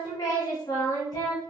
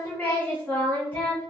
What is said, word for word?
Surprise is Valentine.